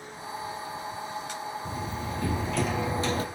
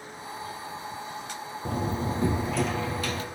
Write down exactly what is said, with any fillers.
(no speech)